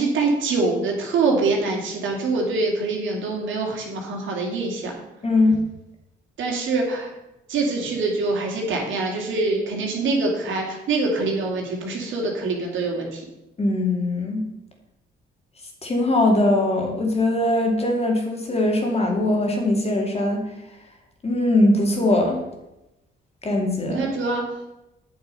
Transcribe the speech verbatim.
待久的特别难吸，导致我对可丽饼都没有什么很好的印象。嗯。但是这次去的就还是改变了，就是肯定是那个可爱那个可丽饼有问题，不是所有的可丽饼都有问题。嗯，挺好的，我觉得真的出去圣马洛和圣米歇尔山，嗯，不错，感觉。它主要